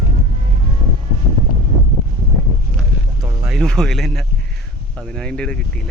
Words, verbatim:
തൊള്ളായിരം പോയാലും തന്നെ പതിനായിരം രൂപ കിട്ടിയില്ല.